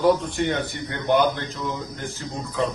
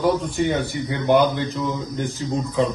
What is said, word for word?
ਤੁਸੀਂ ਅਸੀਂ ਫਿਰ ਬਾਅਦ ਵਿੱਚ ਡਿਸਟ੍ਰੀਬਿਊਟ ਕਰ